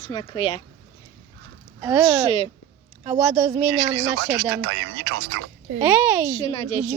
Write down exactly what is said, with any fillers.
Smakuje. Trzy. A Łado zmieniam na siedem. Tajemniczą stru- Ej! trzy na dziesięć.